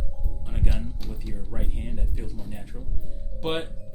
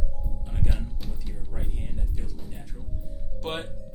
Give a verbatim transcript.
on a gun with your right hand. That feels more natural. But